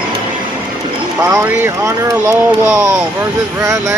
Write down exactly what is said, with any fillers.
Bounty Hunter Lobo versus Red Lady.